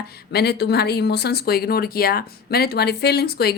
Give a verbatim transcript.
मैंने तुम्हारे इमोशंस को इग्नोर किया, मैंने तुम्हारी फीलिंग्स को